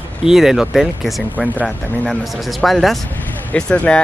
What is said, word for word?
y del hotel que se encuentra también a nuestras espaldas. Esta es la